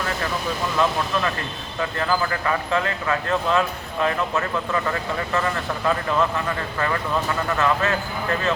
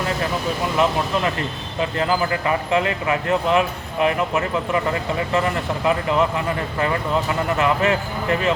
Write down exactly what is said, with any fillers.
અને તેનો કોઈ પણ લાભ મળતો નથી તો તેના માટે તાત્કાલિક રાજ્યપાલ એનો પરિપત્ર દરેક કલેક્ટર અને સરકારી દવાખાના અને પ્રાઇવેટ દવાખાનાને આપે તેવી